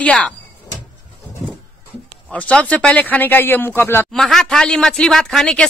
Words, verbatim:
दिया। और सबसे पहले खाने का ये मुकाबला महाथाली मछली भात खाने के